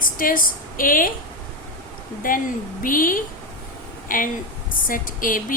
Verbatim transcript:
Next is A, then B and set A B.